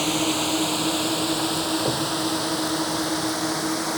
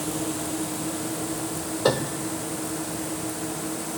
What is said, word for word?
(no speech)